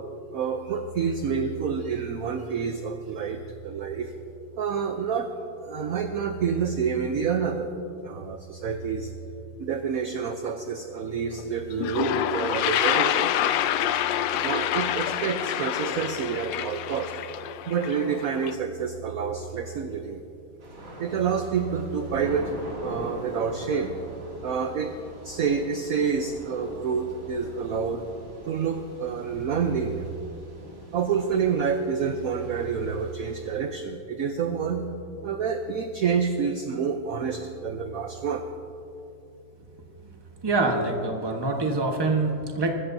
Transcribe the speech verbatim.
Uh, what feels meaningful in one phase of light, uh, life uh, not uh, might not feel the same in the another. Uh, society's definition of success uh, leaves little room for interpretation. Uh, it expects consistency at all costs, but redefining success allows flexibility. It allows people to pivot uh, without shame. Uh, it, say, it says uh, growth is allowed to look uh, non-linear. A fulfilling life isn't one where you never change direction. It is the one uh, where each change feels more honest than the last one. Yeah, like uh, burnout is often like